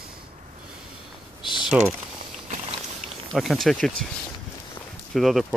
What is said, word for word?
So I can take it to the other part.